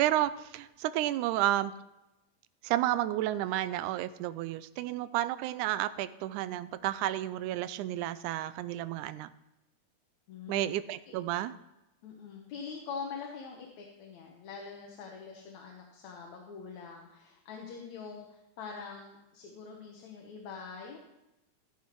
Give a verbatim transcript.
Pero sa tingin mo, um, sa mga magulang naman na O F W, sa tingin mo paano kayo naaapektuhan ng pagkakalayo yung relasyon nila sa kanilang mga anak? May Hmm, epekto pi ba? mm. Feeling ko malaki yung epekto niyan lalo na sa relasyon ng anak sa magulang. Andiyan yung parang siguro minsan yung iba yung